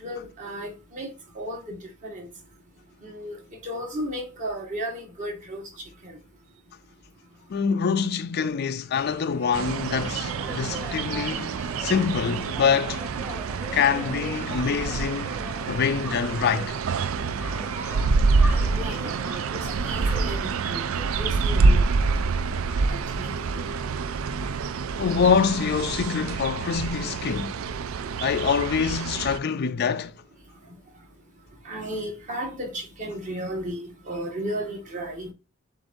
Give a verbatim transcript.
Well, uh, it makes all the difference. Mm, it also make a really good roast chicken. Mm, roast chicken is another one that's deceptively simple but can be amazing when done right. Yeah, the sizzling and the juicy meat. That's my favorite. What's your secret for crispy skin? I always struggle with that. I pat the chicken really, uh, really dry,